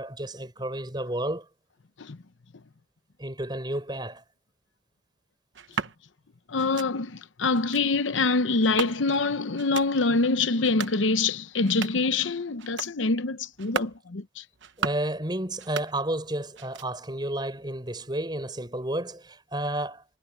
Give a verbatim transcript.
just encourage the world into the new path. Um, agreed, and lifelong long learning should be encouraged. Education doesn't end with school or college. Uh, means uh, I was just uh, asking you like in this way, in a simple words. Uh,